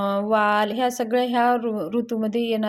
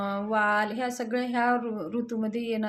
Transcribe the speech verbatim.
वाल ह्या सगळ्या ह्या ऋ ऋतूमध्ये येणाऱ्या